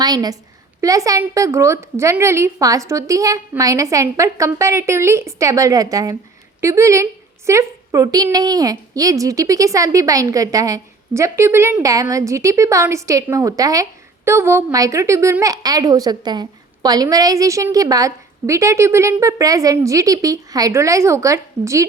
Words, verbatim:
Minus plus and पर growth generally fast होती है, माइनस एंड पर कंपैरेटिवली स्टेबल रहता है। ट्यूबुलिन सिर्फ प्रोटीन नहीं है, ये जीटीपी के साथ भी बाइंड करता है। जब tubulin dimer GTP bound state में होता है तो वो माइक्रोट्यूब्यूल में ऐड हो सकता है। पॉलीमराइजेशन के बाद बीटा ट्यूबुलिन पर प्रेजेंट जीटीपी हाइड्रोलाइज होकर जी